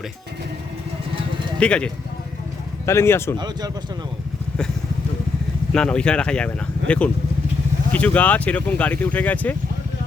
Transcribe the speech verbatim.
ঠিক আছে, তাহলে নিয়ে আসুন। আরও চার পাঁচটা নাও। না না, ওইখানে রাখা যাবে না। দেখুন কিছু গাছ এরকম গাড়িতে উঠে গেছে,